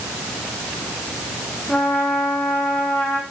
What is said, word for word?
(no speech)